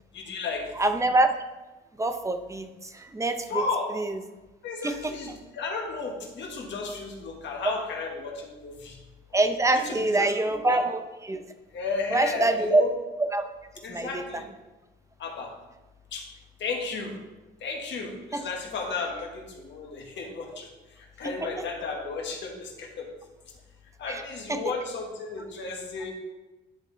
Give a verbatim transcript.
You do you like it? I've never, God forbid, Netflix, Oh, please. please, please. I don't know. YouTube just feels local. How can I be watching movie? YouTube Exactly, is like a Yoruba movies. Why should I be watching Yoruba movies with my data? exactly. Abba. Thank you. Thank you. It's not as if I'm not talking to you watch carry my data and watch all this kind of at least you watch something interesting